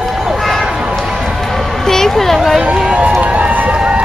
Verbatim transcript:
皮肤的味道。